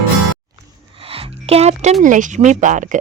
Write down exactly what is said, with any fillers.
captain Lakshmi park